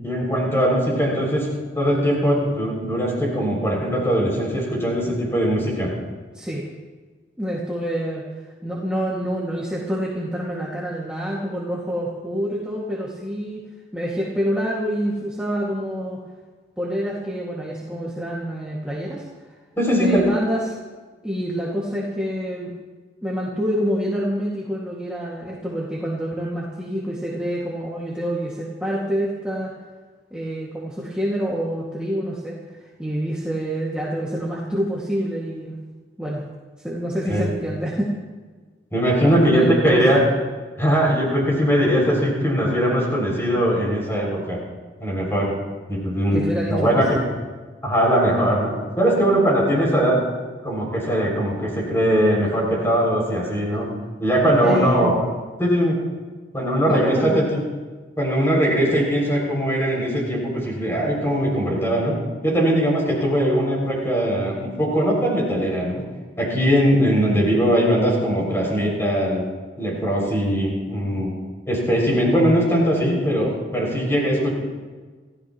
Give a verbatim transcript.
Y en cuanto a música, entonces, ¿todo el tiempo duraste como, por ejemplo, tu adolescencia escuchando ese tipo de música? Sí. Estuve... No, no, no, no hice esto de pintarme la cara de blanco con los ojos oscuros y todo, pero sí me dejé el pelo largo y usaba como poleras que, bueno, ya sé cómo serán eh, playeras, pues sí, sí, eh, bandas, y la cosa es que me mantuve como bien hermético en lo que era esto, porque cuando uno es más chico y se cree como, oh, yo tengo que ser parte de esta... Eh, como subgénero o tribu, no sé, y dice, ya tengo que ser lo más true posible, y bueno, se, no sé si eh. se entiende. Me imagino que ya te caería, yo creo que sí me dirías así que nos hubiéramos conocido en esa época, a lo mejor, y pues, no, bueno, que, ajá, a lo mejor, ¿sabes qué? Bueno, cuando tienes edad, como que se, como que se cree mejor que todos y así, ¿no? Y ya cuando uno, cuando uno regresa de ti, Cuando uno regresa y piensa cómo era en ese tiempo, pues dice, ay, cómo me comportaba, ¿no? Yo también, digamos que tuve alguna época un poco, no tan metalera, ¿no? Aquí en, en donde vivo hay bandas como Thrash Metal, Leprosy, um, Specimen, bueno, no es tanto así, pero, pero sí llegué a escuchar,